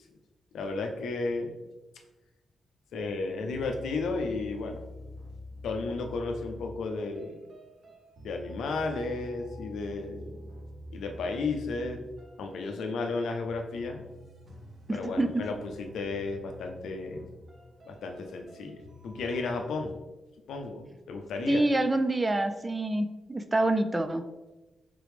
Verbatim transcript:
La verdad es que se- es divertido y bueno, todo el mundo conoce un poco de, de animales y de, y de países, aunque yo soy malo en la geografía, pero bueno, me lo pusiste bastante, bastante sencillo. ¿Tú quieres ir a Japón? Supongo. ¿Te gustaría? Sí, algún día, sí, está bonito.